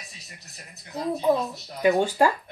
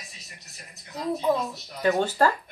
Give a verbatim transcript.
¿Te gusta?